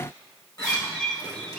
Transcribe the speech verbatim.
(no speech)